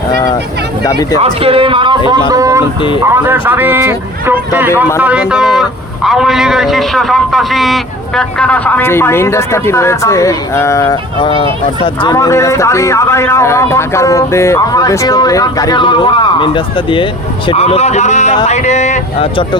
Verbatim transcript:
দাবিতে আজকের এই মানববন্ধনটি আমাদের দাবি তবে মানববন্ধনের আওয়ামী লীগের শীর্ষ সন্ত্রাসী যে মেইন রাস্তাটি রয়েছে অর্থাৎ যে মেইন রাস্তাটি ঢাকার মধ্যে প্রবেশ করবে গাড়িগুলো মেইন রাস্তা দিয়ে সেটি হলো কুমিল্লা চট্টগ্রাম